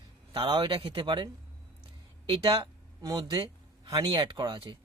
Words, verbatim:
তারাও এটা খেতে পারেন। এটা মধ্যে হানি অ্যাড করা আছে,